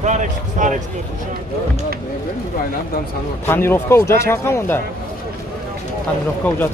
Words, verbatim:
Tonirovka uca chaqam unda. Tonirovka uca